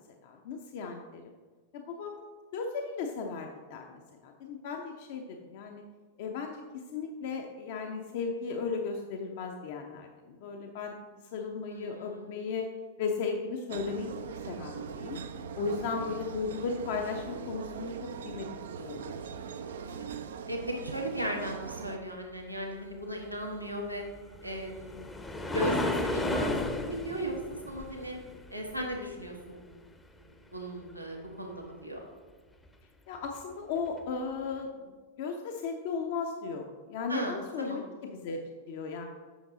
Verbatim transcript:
mesela. "Nasıl yani?" derim. Ya, babam gözleriyle severdi der mesela. Dedim ben de şey dedim, yani, eee, bence kesinlikle, yani, sevgi öyle gösterilmez diyenlerdenim. Böyle ben sarılmayı, öpmeyi ve sevgimi söylemeyi çok seven biriyim. O yüzden böyle duyguları paylaşma konusunda çok kıymetli buluyorum. Eee, peki şöyle bir yerden mi söylüyor annen? Yani, hani, buna inanmıyor ve, eee, yoksa sana, hani, eee, sen ne düşünüyorsun bunun, eee, bu konuda mı diyor? Ya, aslında o, ııı, "Gözle sevgi olmaz." diyor. Yani, "Neden Ha, tamam. söylemedin ki bize?" diyor yani.